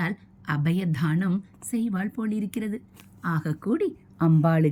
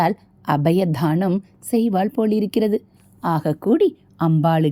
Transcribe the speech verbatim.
அபயதானம் செய்வாள் போலிருக்கிறது. ஆக கூடி அம்பாளுக்கு